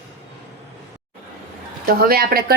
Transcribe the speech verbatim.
તો હવે આપણે